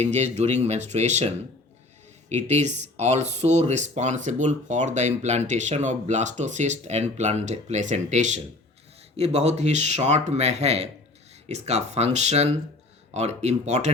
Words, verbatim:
changes during menstruation, it is also responsible for the implantation of blastocyst and placentation. ये बहुत ही short में है इसका फंक्शन और इम्पॉर्टेंट